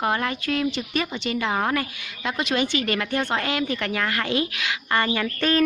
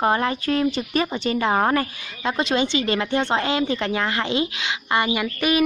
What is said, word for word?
có livestream trực tiếp ở trên đó này. Và cô chú anh chị để mà theo dõi em thì cả nhà hãy à, nhắn tin